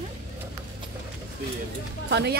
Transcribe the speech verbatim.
ขออนุญาต